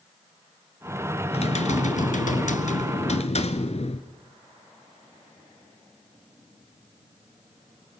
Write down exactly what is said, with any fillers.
(no speech)